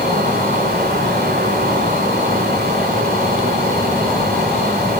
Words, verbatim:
(no speech)